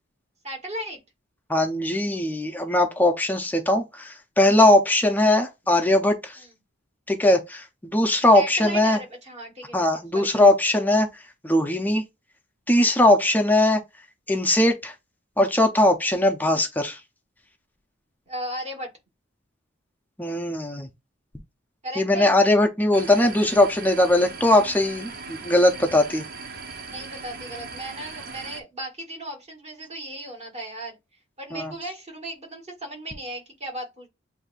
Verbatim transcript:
Satellite. हाँ जी, अब मैं आपको ऑप्शंस देता हूँ। पहला ऑप्शन है आर्यभट्ट। हम्म। ठीक है। दूसरा ऑप्शन सैटेलाइट है, आ रहे, अच्छा हाँ ठीक है ठीक है, हाँ, सॉरी दूसरा सॉरी। ऑप्शन है रोहिणी। तीसरा ऑप्शन है इनसेट। और चौथा ऑप्शन है भास्कर। आर्यभट्ट। हम्म ये करेक्ट मैंने है। आर्यभट्ट नहीं बोलता ना, दूसरा ऑप्शन देता पहले तो आप सही गलत बताती। नहीं बताती गलत मैं ना, मैंने बाकी तीनों ऑप्शंस में से तो यही होना था यार। बट मेरे हाँ, को क्या शुरू में एकदम से समझ में नहीं आया कि क्या बात पूछ।